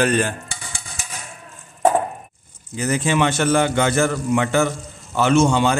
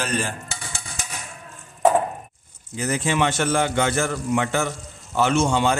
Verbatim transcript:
चल जाए। ये देखें माशाल्लाह गाजर, मटर, आलू हमारे